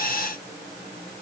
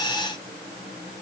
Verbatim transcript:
(no speech)